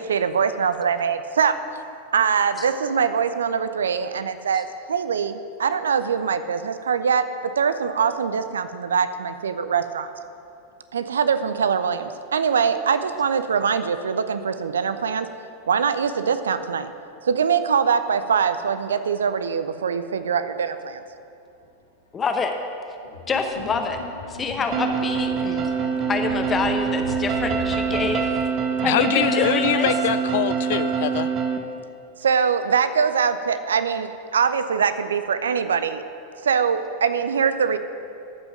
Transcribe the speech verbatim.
Shade of voicemails that I made. So, uh, this is my voicemail number three, and it says, "Hey Lee, I don't know if you have my business card yet, but there are some awesome discounts in the back to my favorite restaurants. It's Heather from Keller Williams. Anyway, I just wanted to remind you, if you're looking for some dinner plans, why not use the discount tonight? So give me a call back by five so I can get these over to you before you figure out your dinner plans." Love it. Just love it. See how upbeat, item of value that's different she gave. How do you, do you make that call to, Heather? So that goes out to, I mean, obviously that could be for anybody. So, I mean, here's the re